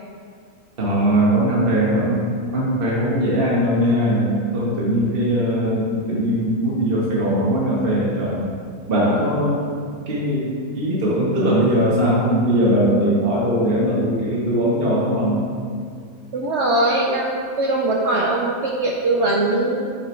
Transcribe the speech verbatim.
Trời ơi, quán cà phê hả? Quán cà phê không dễ ăn đâu nha. Tôi tự nhiên cái ờ, tự nhiên muốn đi vô Sài Gòn có quán cà phê trời. Bà có cái ý tưởng, tức là bây giờ sao không? Bây giờ bà gọi điện thoại tôi để tôi kiểu tư vấn cho đúng không? Đúng rồi, đang tôi đang muốn hỏi ông kinh nghiệm tư vấn